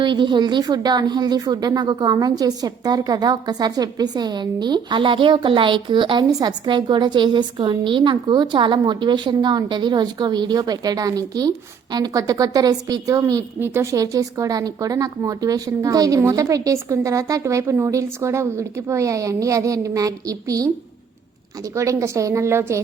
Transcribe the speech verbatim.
ఇది healthy food unhealthy food నాకు comment చేసి చెప్తారు కదా, ఒక్కసారి చెప్పేసేయండి. అలాగే ఒక లైక్ అండ్ సబ్స్క్రైబ్ కూడా చేసేసుకోండి, నాకు చాలా మోటివేషన్గా ఉంటుంది రోజుకో వీడియో పెట్టడానికి. అండ్ కొత్త కొత్త రెసిపీతో మీ మీతో షేర్ చేసుకోవడానికి కూడా నాకు మోటివేషన్గా. ఇది మూత పెట్టేసుకున్న తర్వాత అటువైపు నూడిల్స్ కూడా ఉడికిపోయాయండి. అదే అండి మ్యాగ్ ఇప్పి, అది కూడా ఇంకా స్ట్రైనర్లో చేసి